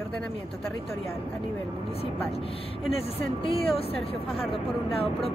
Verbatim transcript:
ordenamiento territorial a nivel municipal. En ese sentido, Sergio Fajardo, por un lado,